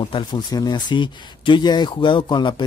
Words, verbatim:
tal funcione así. Yo ya he jugado con la